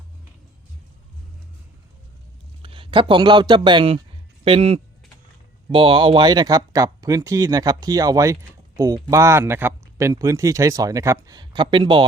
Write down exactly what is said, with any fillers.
ครับของเราจะแบ่งเป็นบ่อเอาไว้นะครับกับพื้นที่นะครับที่เอาไว้ปลูกบ้านนะครับเป็นพื้นที่ใช้สอยนะครับครับเป็นบ่อ